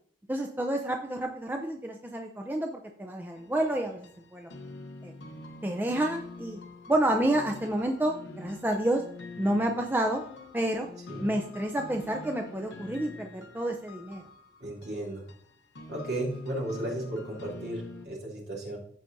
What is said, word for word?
Entonces todo es rápido, rápido, rápido y tienes que salir corriendo porque te va a dejar el vuelo y a veces el vuelo eh, te deja. Y bueno, a mí hasta el momento, gracias a Dios, no me ha pasado, pero sí. me estresa pensar que me puede ocurrir y perder todo ese dinero. Entiendo. Ok, bueno, pues gracias por compartir esta situación.